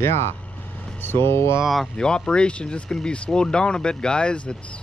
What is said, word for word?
Yeah, so uh, the operation is just going to be slowed down a bit, guys. It's